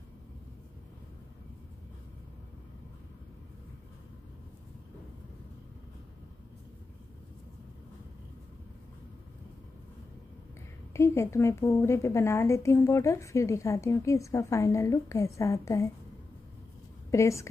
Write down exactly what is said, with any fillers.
ठीक है, तो मैं पूरे पे बना लेती हूँ बॉर्डर, फिर दिखाती हूँ कि इसका फाइनल लुक कैसा आता है। प्रेस